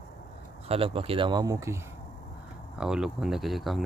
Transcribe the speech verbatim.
خلک پکې دمام وکړي او لږ غونډه کې چې کوم